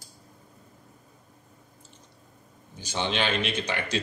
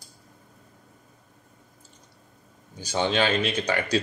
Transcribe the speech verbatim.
Misalnya ini kita edit